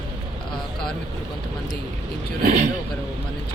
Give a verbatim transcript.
కార్మికులు కొంతమంది ఇంజూర్ అయ్యారు, ఒకరు మరణించారు.